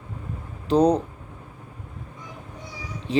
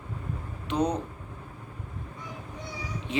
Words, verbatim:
तो